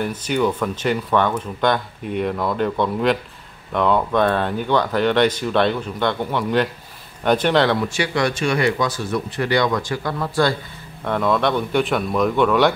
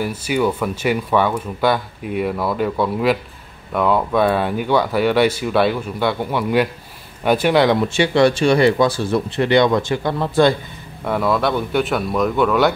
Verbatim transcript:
Đến siêu ở phần trên khóa của chúng ta thì nó đều còn nguyên đó, và như các bạn thấy ở đây siêu đáy của chúng ta cũng còn nguyên. À, chiếc này là một chiếc chưa hề qua sử dụng, chưa đeo và chưa cắt mắt dây. À, nó đáp ứng tiêu chuẩn mới của Rolex.